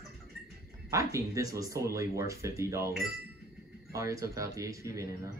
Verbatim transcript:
I think this was totally worth fifty dollars. I already took out the H P bin enough.